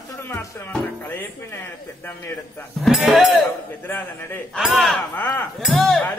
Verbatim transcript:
భక్తుడు మాత్రం అంతా కలయిపోయిన పెద్దమ్మ ఎడతా అప్పుడు పెద్దరాదన్నాడే